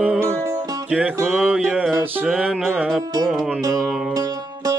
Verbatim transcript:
κι έχω για σένα πόνο.